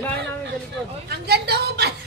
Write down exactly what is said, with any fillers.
Ang ganda mo ba?